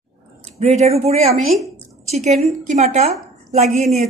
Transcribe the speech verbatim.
ব্রেডের উপরে আমি চিকেন কিমাটা লাগিয়ে নিয়ে